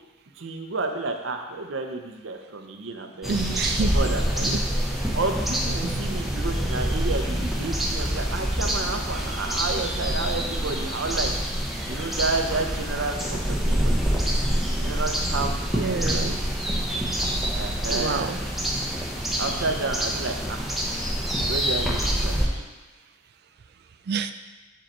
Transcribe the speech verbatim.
To you go and be like, ah, where do I know this guy from? Again, I beg. God, I beg. Or the people who see me growing in an area, they be listening and like, ah, Chairman, how far? How your side? How everybody? How like, you know, that that general, you know, how. Yeah. Uh, wow. After that, I was like, ah, where do I know this guy?